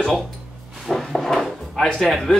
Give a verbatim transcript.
I stand to this